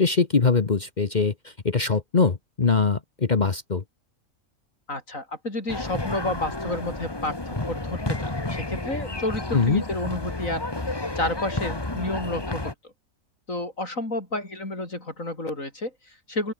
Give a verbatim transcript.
সে কিভাবে বুঝবে যে এটা স্বপ্ন না এটা বাস্তব? আচ্ছা, আপনি যদি স্বপ্ন বা বাস্তবের মধ্যে পার্থক্য ধরতে চান, সেক্ষেত্রে চরিত্রটি হুম, নিজের অনুভূতি আর চারপাশের নিয়ম লক্ষ্য করত। তো অসম্ভব বা এলোমেলো যে ঘটনাগুলো রয়েছে, সেগুলো